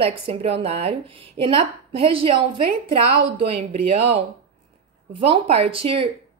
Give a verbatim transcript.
complexo embrionário e na região ventral do embrião vão partir